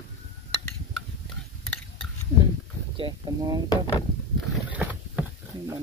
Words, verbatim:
cek kemong